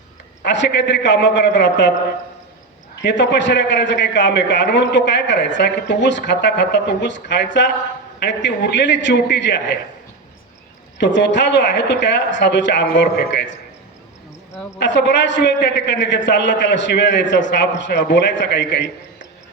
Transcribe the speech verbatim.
असे काहीतरी कामं करत राहतात. हे तपश्चर्या करायचं काही काम आहे का? आणि म्हणून तो काय करायचा की तो ऊस खाता खाता तो ऊस खायचा आणि ती उरलेली चिवटी जी आहे तो चोथा जो आहे तो त्या साधूच्या अंगावर फेकायचा. असं बराच वेळ त्या ठिकाणी ते चाललं. त्याला शिव्या द्यायचा, साप बोलायचा काही काही.